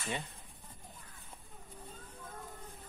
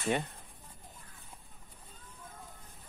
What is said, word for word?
nie?